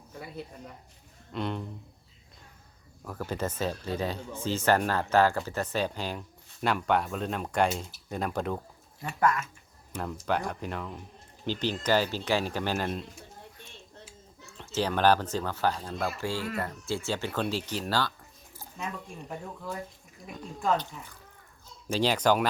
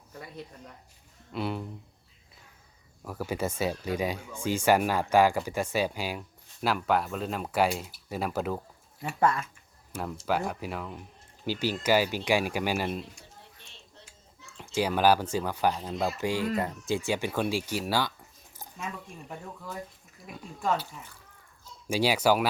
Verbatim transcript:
กำลังเฮ็ดกันว่าอืมอ๋อก็เป็นตาแซ่บเลยได้สีสันหน้าตาก็เป็นตาแซ่บแฮงน้ำปลาบ่หรือน้ำไก่หรือน้ำปลาดุกน้ำปลาน้ำปลาพี่น้องมีปิ้งไก่ปิ้งไก่นี่ก็แม่นอันเจียมาลาเพิ่นซื้อมาฝากกันเบาเป้ก็เจเจียเป็นคนดีกินเนาะน้ำบ่กินปลาดุกเฮ้ยได้กินก่อนค่ะได้แยกสองน้ำ